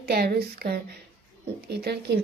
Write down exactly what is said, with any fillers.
তেরো স্কোয়ার, এটার কি